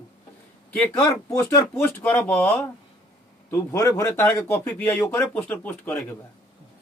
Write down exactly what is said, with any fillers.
केकर poster post करब तो भोरे भोरे तार के कॉफी पिया यो करे पोस्टर पोस्ट करे के बा।